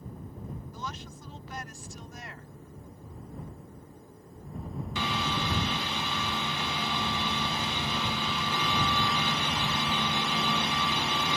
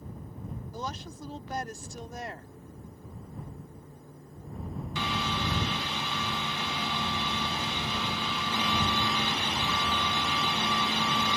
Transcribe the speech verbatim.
The luscious little bed is still there.